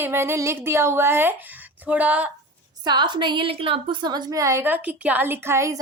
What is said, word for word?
मैंने लिख दिया हुआ है, थोड़ा साफ नहीं है लेकिन आपको समझ में आएगा कि क्या लिखा है।